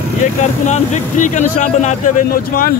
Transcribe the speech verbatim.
ये कारकुनान विक्ट्री का निशान बनाते हुए नौजवान